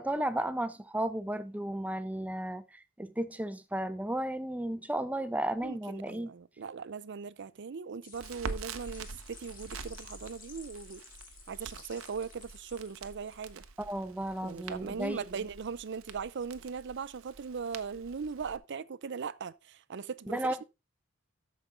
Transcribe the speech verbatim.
طالع بقى مع صحابه برضه ومع ال الteachers فاللي هو يعني إن شاء الله يبقى أمان ممكن والّا أيوه، إيه؟ أيوه. لأ، لأ، لازمًا نرجع تاني، وأنتِ برضه لازمًا تثبتي وجودِك كده في الحضانة دي، وعايزة شخصية قوية كده في الشغل، مش عايزة أي حاجة. آه والله يعني العظيم فاهماني، ما زي تبيني لهمش ان انت ضعيفه وان انت نازله بقى عشان خاطر ال- النونو بقى بتاعك وكده، لا. انا ست ده أنا بروفيشنال.